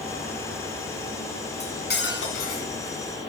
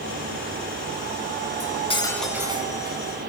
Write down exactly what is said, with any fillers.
(no speech)